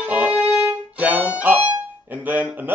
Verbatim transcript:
up, down, up, and then another